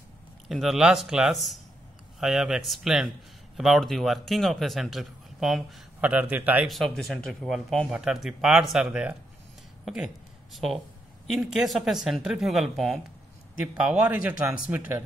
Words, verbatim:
In the last class, I have explained about the working of a centrifugal pump, what are the types of the centrifugal pump, what are the parts are there. Okay, so in case of a centrifugal pump, the power is transmitted